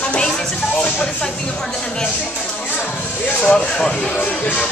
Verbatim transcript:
Amazing. So tell us, like, what it's like being a part of the N B A. It's a lot of fun.